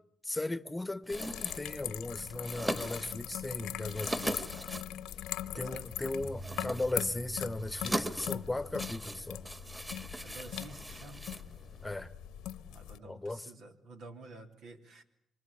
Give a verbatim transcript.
série curta tem, tem algumas, na, na Netflix tem, tem algumas. Tem, um, tem uma adolescência na Netflix, são quatro capítulos só. É. Ah, vou, dar uma, vou dar uma olhada, porque